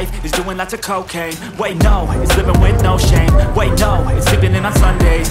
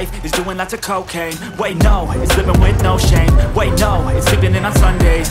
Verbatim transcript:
is doing lots of cocaine. Wait, no, it's living with no shame. Wait, no, it's sleeping in on Sundays.